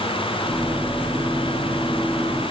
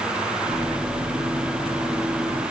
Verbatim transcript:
(no speech)